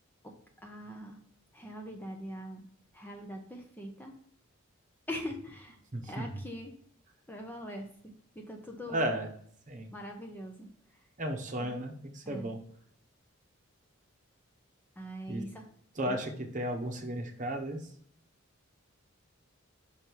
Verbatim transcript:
O- a realidade, a realidade perfeita é a que prevalece. E tá tudo É, sim. maravilhoso. É um sonho, né? Tem que ser É. bom. Aí E só. tu Hum. acha que tem algum significado isso?